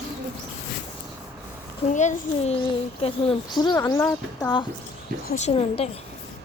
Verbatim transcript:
공개님께서는 불은 안 나왔다 하시는데